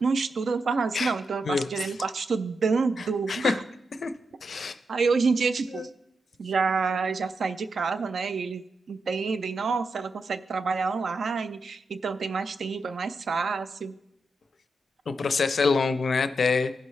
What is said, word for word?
não estuda, não faz nada assim, não. Então eu passo o dia dentro do quarto estudando. Aí hoje em dia, tipo, já, já saí de casa, né? E eles entendem, nossa, ela consegue trabalhar online, então tem mais tempo, é mais fácil. O processo é longo, né? Até